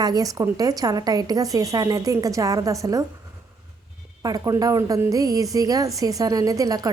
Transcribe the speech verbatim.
లాగేసుకుంటే చాలా టైట్గా సీసా అనేది ఇంకా జారదు, అసలు పడకుండా ఉంటుంది. ఈజీగా సీసా అనేది ఇలా